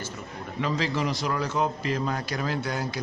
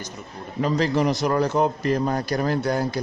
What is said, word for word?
strutture. Non vengono solo le coppie, ma chiaramente anche